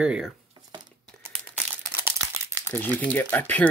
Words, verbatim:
Superior. Because you can get Hyperion